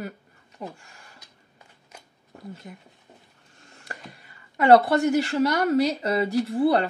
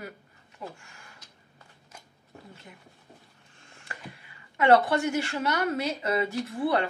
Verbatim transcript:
Oh. Ok. Alors, croisez des chemins, mais euh, dites-vous, alors